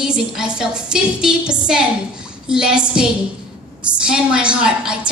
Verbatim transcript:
I felt fifty percent less pain. Hand my heart. I